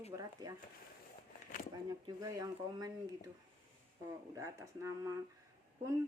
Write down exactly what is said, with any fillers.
berat ya. Banyak juga yang komen gitu, oh, udah atas nama pun